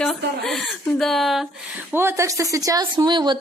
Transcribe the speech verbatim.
Да. Вот, так что сейчас мы вот